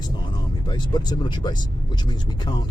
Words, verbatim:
It's not an army base, but it's a military base, which means we can't